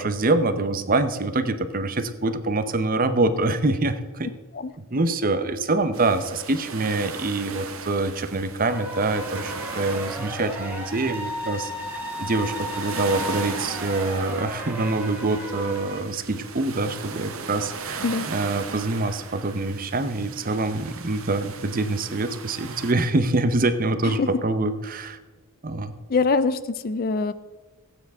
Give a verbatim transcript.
сделано, ты его залазишь, и в итоге это превращается в какую-то полноценную работу. И я такой, ну все. И в целом, да, со скетчами и вот э, черновиками, да, это очень такая замечательная идея. Мне как раз девушка предлагала подарить э, на Новый год э, скетчбук, да, чтобы я как раз Да. э, позанимался подобными вещами. И в целом, ну да, это отдельный совет, спасибо тебе. Я обязательно его тоже попробую. А, Я рада, что тебе